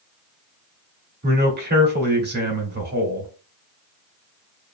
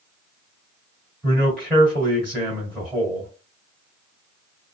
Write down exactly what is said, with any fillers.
Bruno carefully examined the hole.